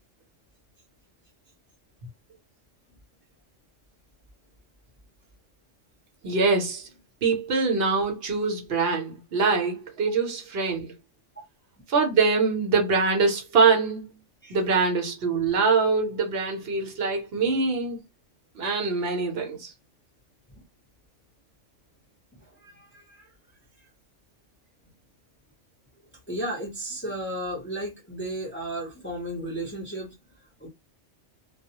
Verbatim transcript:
Yes, people now choose brand like they choose friend. For them, the brand is fun, the brand is too loud, the brand feels like me, and many things. Yeah, it's uh, like they are forming relationships